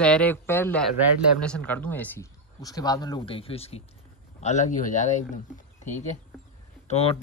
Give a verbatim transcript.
Sir एक पे red lamination कर दूं ऐसी, उसके बाद में लोग देखियो इसकी अलग ही हो जाएगा एकदम। ठीक है, तो